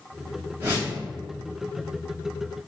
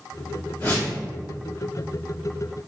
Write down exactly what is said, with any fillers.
(no speech)